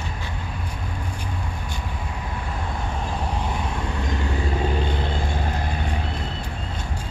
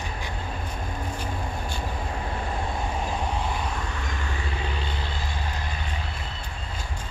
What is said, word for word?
(no speech)